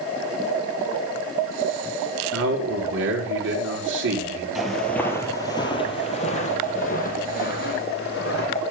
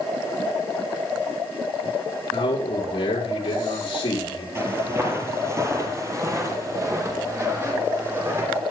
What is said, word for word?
How or where he did not see.